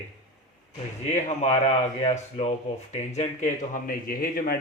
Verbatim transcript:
तो ये हमारा आ गया स्लोप ऑफ टेंजेंट के। तो हमने यही जो